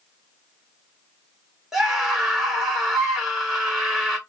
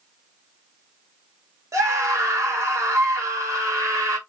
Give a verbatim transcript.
(no speech)